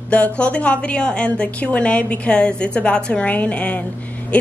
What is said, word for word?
the clothing haul video and the Q and A because it's about to rain and